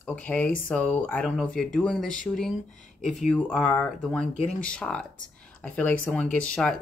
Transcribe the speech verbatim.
Okay, so I don't know if you're doing the shooting, if you are the one getting shot. I feel like someone gets shot